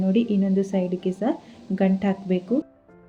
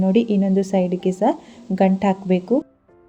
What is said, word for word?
ನೋಡಿ ಇನ್ನೊಂದು ಸೈಡ್ಗೆ ಸಹ ಗಂಟು ಹಾಕಬೇಕು.